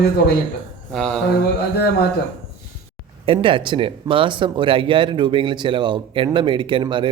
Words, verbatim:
തുടങ്ങിയിട്ട് അതിൻ്റെ മാറ്റം. എൻ്റെ അച്ഛന് മാസം ഒരു അയ്യായിരം രൂപയെങ്കിലും ചിലവാകും എണ്ണ മേടിക്കാനും അതേ